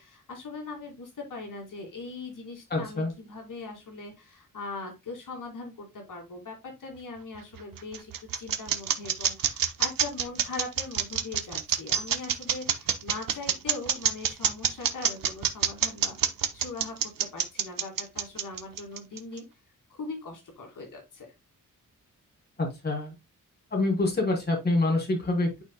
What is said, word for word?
আসলে না আমি বুঝতে পারি না যে এই জিনিসটা আমি আচ্ছা, কিভাবে আসলে আ কেউ সমাধান করতে পারবো। ব্যাপারটা নিয়ে আমি আসলে বেশ একটু চিন্তার মধ্যে এবং একটা মন খারাপের মধ্য দিয়ে যাচ্ছি। আমি আসলে না চাইতেও মানে সমস্যাটার কোনো সমাধান বা সুরাহা করতে পারছি না। ব্যাপারটা আসলে আমার জন্য দিন, দিন খুবই কষ্টকর হয়ে যাচ্ছে। আচ্ছা। আমি বুঝতে পারছি আপনি মানসিকভাবে একটু